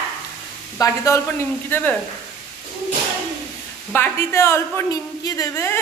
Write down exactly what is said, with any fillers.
বাটিতে অল্প নিমকি দেবে বাটিতে অল্প নিমকি দেবে